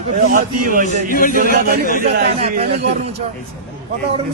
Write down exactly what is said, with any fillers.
कताबाट